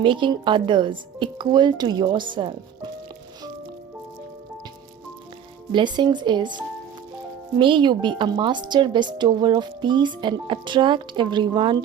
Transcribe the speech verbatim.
making others equal to yourself. Blessings is, may you be a master bestower of peace and attract everyone